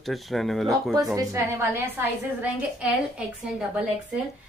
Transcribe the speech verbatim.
Stitch रहने वाला, कोई प्रॉब्लम रहने वाले हैं। साइजेस रहेंगे एल, एक्सएल, डबल एक्सएल,